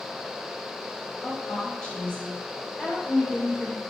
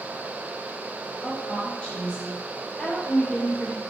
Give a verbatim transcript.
of opportunity. I don't need anything.